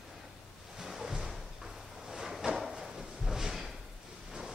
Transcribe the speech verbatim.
(no speech)